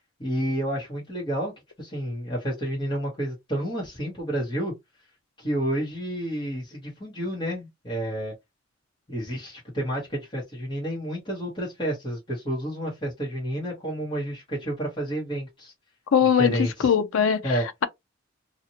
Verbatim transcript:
E eu acho muito legal que, tipo assim, a festa junina é uma coisa tão assim pro Brasil que hoje se difundiu, né? É, existe, tipo, temática de festa junina em muitas outras festas. As pessoas usam a festa junina como uma justificativa para fazer eventos Como uma diferentes. desculpa. É. É,